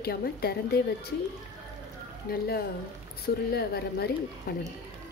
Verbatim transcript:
வைக்காமல் திறந்தே வச்சு நல்லா சுருள வர மாதிரி பண்ணணும்.